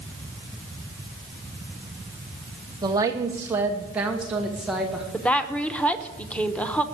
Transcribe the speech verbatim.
The lightened sled bounced on its side. But that rude hut became the hook